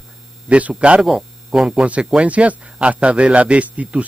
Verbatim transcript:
de su cargo, con consecuencias hasta de la destitución